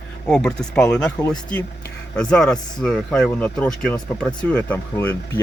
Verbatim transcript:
Оберти спали на холості. Зараз хай вона трошки у нас попрацює, там хвилин п'ять.